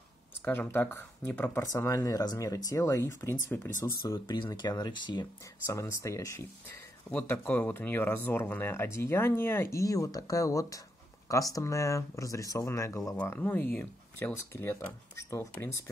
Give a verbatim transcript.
скажем так, непропорциональные размеры тела и, в принципе, присутствуют признаки анорексии самой настоящей. Вот такое вот у нее разорванное одеяние и вот такая вот кастомная разрисованная голова. Ну и тело скелета, что, в принципе,